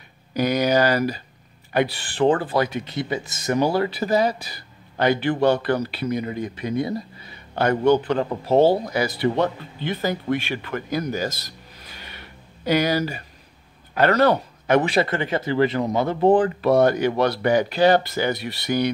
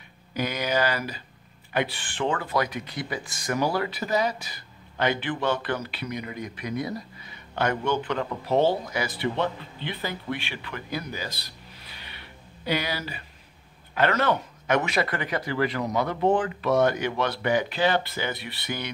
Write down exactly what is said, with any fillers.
and I'd sort of like to keep it similar to that. I do welcome community opinion. I will put up a poll as to what you think we should put in this. And I don't know. I wish I could have kept the original motherboard, but it was bad caps, as you've seen.